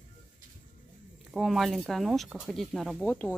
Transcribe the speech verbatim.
О, маленькая ножка, ходить на работу